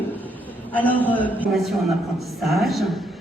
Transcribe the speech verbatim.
Alors, euh, formation en apprentissage,